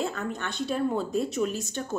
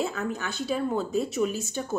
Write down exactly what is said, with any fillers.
আমি আশিটার মধ্যে চল্লিশটা